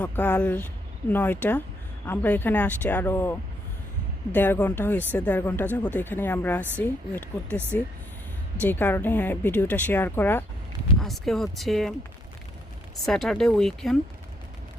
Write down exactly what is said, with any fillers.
সকাল নয়টা। আমরা এখানে আসছি আরও দেড় ঘন্টা হয়েছে, দেড় ঘন্টা যাবত এখানে আমরা আছি, ওয়েট করতেছি, যেই কারণে ভিডিওটা শেয়ার করা। আজকে হচ্ছে স্যাটারডে উইকেন্ড,